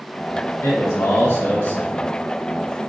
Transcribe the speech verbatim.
It is also simple.